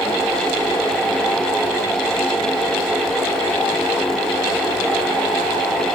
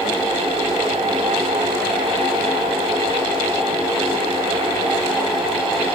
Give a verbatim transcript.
(no speech)